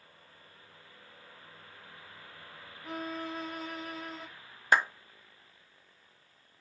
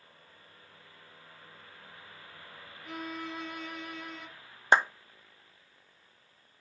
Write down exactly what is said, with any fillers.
(no speech)